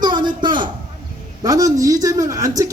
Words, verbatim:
안 했다. 나는 이재명 안 찍